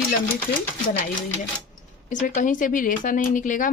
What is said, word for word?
लंबी फिल्म बनाई हुई है। इसमें कहीं से भी रेशा नहीं निकलेगा।